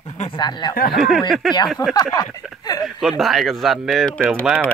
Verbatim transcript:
สั่นแล้วเกี่ยวคนถ่ายกันสั่นเนี่ยเติมมาก